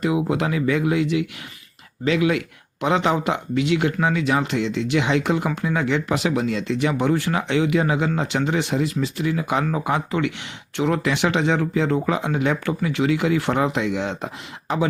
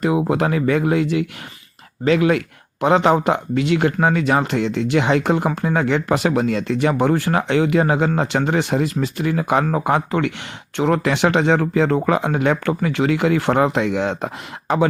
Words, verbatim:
તેઓ પોતાની બેગ લઈ જઈ બેગ લઈ પરત આવતા બીજી ઘટનાની જાણ થઈ હતી, જે હાઇકલ કંપનીના ગેટ પાસે બની હતી, જ્યાં ભરૂચના અયોધ્યાનગરના ચંદ્રેશ હરીશ મિસ્ત્રીને કારનો કાચ તોડી ચોરો ત્રેસઠ હજાર રૂપિયા રોકડા અને લેપટોપની ચોરી કરી ફરાર થઈ ગયા હતા. આ